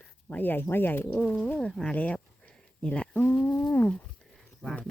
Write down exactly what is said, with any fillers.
หัวใหญ่หัวใหญ่โอ้มาแล้วนี่แหละอือ